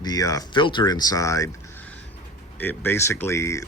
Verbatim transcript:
The uh, filter inside, it basically